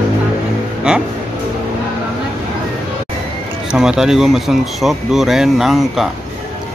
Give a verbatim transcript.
Hah? Sama tadi gue mesen sop duren nangka.